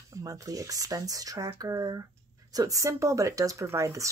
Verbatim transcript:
a monthly expense tracker. So it's simple, but it does provide the